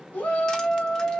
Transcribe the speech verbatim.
Woo!